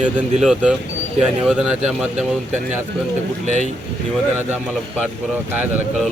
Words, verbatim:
निवेदन दिलं होतं त्या निवेदनाच्या माध्यमातून त्यांनी आजपर्यंत कुठल्याही निवेदनाचा आम्हाला पाठपुरावा काय झाला कळवलं